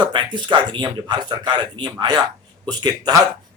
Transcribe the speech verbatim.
पैंतीस का अधिनियम, जो भारत सरकार अधिनियम आया, उसके तहत